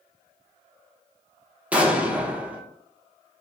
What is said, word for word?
(no speech)